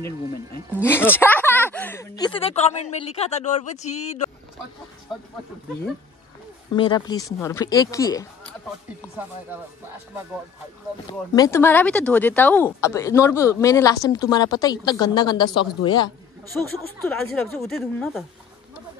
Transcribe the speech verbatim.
Women है। किसी ने कमेंट में लिखा था नॉर्बची मेरा प्लीज नॉर्बची एक ही है। मैं तुम्हारा भी तो धो देता हूँ। अब नॉर्बू मैंने लास्ट टाइम तुम्हारा पता है इतना गंदा गंदा सॉक्स धोया। सॉक्स कस्तो लाल्छी लाग्छ उतै धुम्न त।